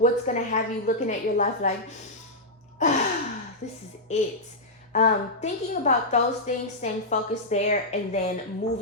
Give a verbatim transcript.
what's going to have you looking at your life like, ah, this is it. Um, thinking about those things, staying focused there, and then moving